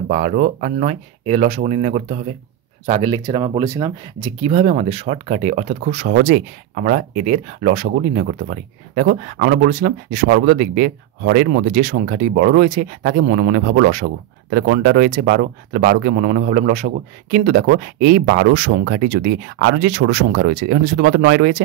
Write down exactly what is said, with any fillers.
বারো আর নয় এর লসাগু নির্ণয় করতে হবে। তো আগের লেকচারে আমরা বলেছিলাম যে কিভাবে আমাদের শর্টকাটে অর্থাৎ খুব সহজে আমরা এদের লসাগু নির্ণয় করতে পারি। দেখো আমরা বলেছিলাম যে সর্বদা দেখবে হরের মধ্যে যে সংখ্যাটি বড় রয়েছে তাকে মনে মনে ভাবো লসাগু। তাহলে কোনটা রয়েছে বারো, তাহলে বারোকে মনে মনে ভাবলাম লসাগু। কিন্তু দেখো এই বারো সংখ্যাটি যদি আরও যে ছোটো সংখ্যা রয়েছে, এখানে শুধুমাত্র নয় রয়েছে,